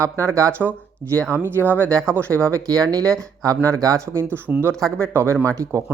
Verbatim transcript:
আপনার গাছও যে আমি যেভাবে দেখাবো সেভাবে কেয়ার নিলে আপনার গাছও কিন্তু সুন্দর থাকবে, টবের মাটি কখনো